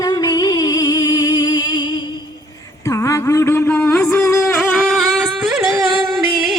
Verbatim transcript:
తాగుడు మోజులు